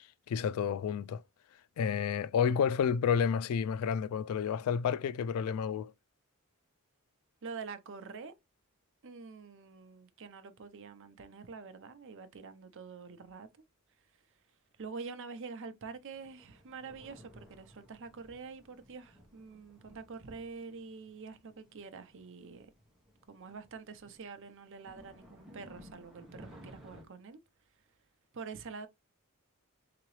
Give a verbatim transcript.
quizá todo junto. Eh, hoy, ¿cuál fue el problema así más grande? Cuando te lo llevaste al parque, ¿qué problema hubo? Lo de la correa, mm, que no lo podía mantener, la verdad, iba tirando todo el rato. Luego ya una vez llegas al parque es maravilloso porque le sueltas la correa y por Dios, mm, ponte a correr y haz lo que quieras. Y eh, como es bastante sociable, no le ladra a ningún perro, salvo que el perro no quiera jugar con él. Por ese lado